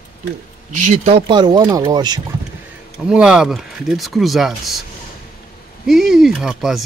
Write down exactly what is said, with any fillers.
do digital para o analógico. Vamos lá, dedos cruzados. Ih, rapaziada.